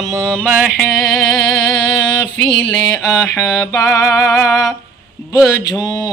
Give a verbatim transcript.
महफिल अहबाब झूम